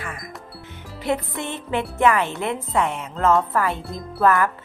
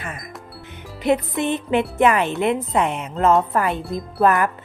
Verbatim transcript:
ค่ะเพชรซีกเม็ดใหญ่เล่นแสงล้อไฟวิบวับ